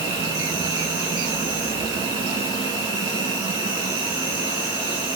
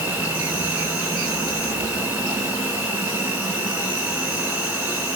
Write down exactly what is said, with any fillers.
(no speech)